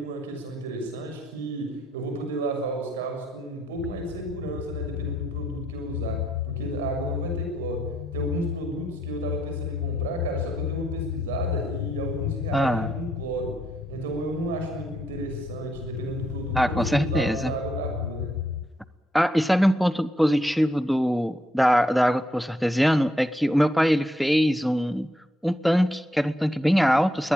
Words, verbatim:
uma questão interessante que eu vou poder lavar os carros com um pouco mais de segurança, né, dependendo do produto que eu usar, porque a água não vai ter cloro. Tem alguns produtos que eu estava pensando em comprar, cara, só que eu dei uma pesquisada e alguns reagem com cloro. Então eu não acho muito interessante, dependendo do produto Ah, que com eu usar para certeza. água da rua, né? Ah, e sabe um ponto positivo do, da, da água do poço artesiano? É que o meu pai ele fez um, um tanque, que era um tanque bem alto,